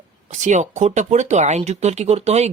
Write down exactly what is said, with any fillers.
সে অক্ষরটা পড়ে তো আইন যুক্ত হলে কি করতে হয়,